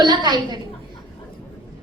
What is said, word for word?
काहीतरी